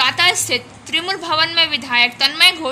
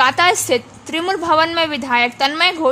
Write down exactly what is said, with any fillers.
टाटा स्थित त्रिमूर्ति भवन में विधायक तन्मय घोष